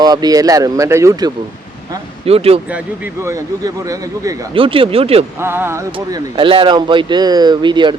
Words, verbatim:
அப்படி எல்லாரும் மற்ற YouTube YouTube YouTube YouTube YouTube YouTube எல்லாரும் போயிட்டு வீடியோ எடுத்து